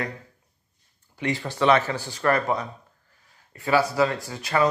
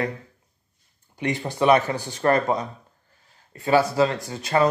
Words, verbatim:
Please press the like and the subscribe button if you'd like to donate to the channel.